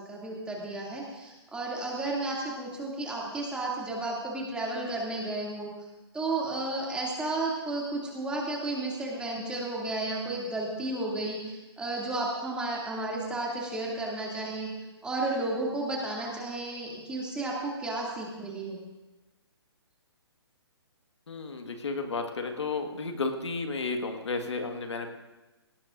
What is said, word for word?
का भी उत्तर दिया है। और अगर मैं आपसे पूछूँ कि आपके साथ जब आप कभी ट्रैवल करने गए हो, तो अ, ऐसा कोई कुछ हुआ क्या, कोई मिसएडवेंचर हो गया या कोई गलती हो गई अ, जो आप हमा हमारे साथ शेयर करना चाहें और लोगों को बताना चाहें कि उससे आपको क्या सीख मिली हो? हुँ, देखिए अगर बात करें तो देखिए गलती मैं ये कहूँगा ऐसे हमने मैंने